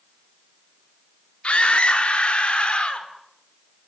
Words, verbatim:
(no speech)